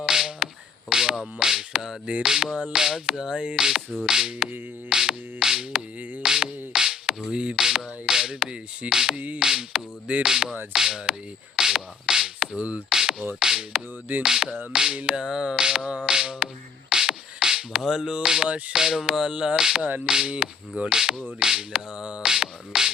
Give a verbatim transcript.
ও আমার সাদের মালা যায় রে চলে, রইব না আর বেশি দিন তোদের মাঝারে। ও আমি চলতে পথে দুদিন থামিলাম, ভালোবাসার মালা খানি গল্প করিলাম আমি।